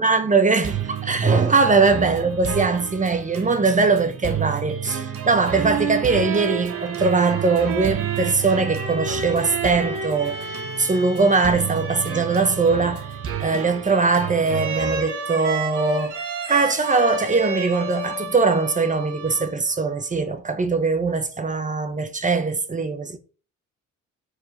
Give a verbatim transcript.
Nando che... Vabbè, ma è bello così, anzi meglio, il mondo è bello perché è vario. No, ma per farti capire, ieri ho trovato due persone che conoscevo a stento sul lungomare, stavo passeggiando da sola, eh, le ho trovate e mi hanno detto ah ciao, cioè io non mi ricordo, a tuttora non so i nomi di queste persone, sì, ho capito che una si chiama Mercedes, lì così.